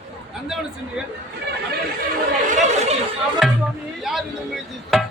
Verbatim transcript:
நந்தவன சிந்திகள் யார் இந்த முயற்சி